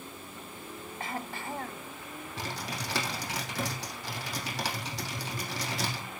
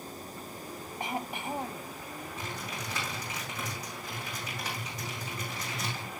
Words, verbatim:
(no speech)